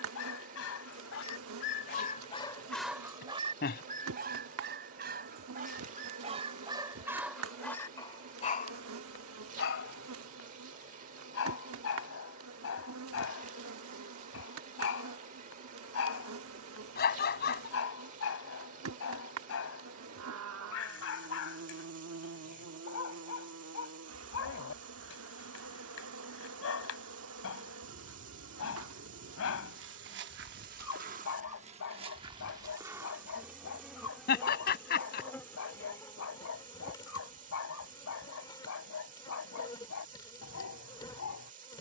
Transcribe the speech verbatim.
Hmm.